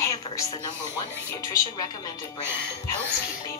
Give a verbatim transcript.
Pampers, the number one pediatrician recommended brand, helps keep baby